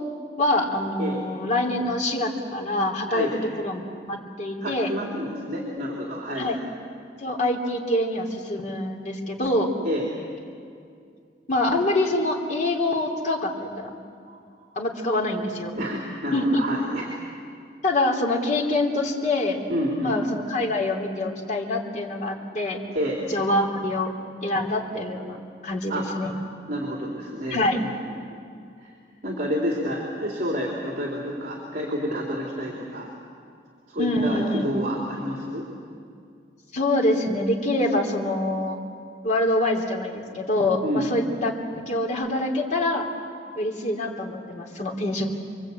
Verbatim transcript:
は、あの、来年のしがつから働くところも決まっていて、はい。一応 アイティー 系には進むんですけど、まあ、あんまりその英語を使うかって言ったら、あんま使わないんですよ。ただ、その経験として、まあ、その海外を見ておきたいなっていうのがあって、一応ワーホリを選んだっていうような感じですね。はい。うんうんうん。そうですね。できればその、ワールドワイズじゃないですけど、まあ、そういった環境で働けたら嬉しいなと思ってます。その転職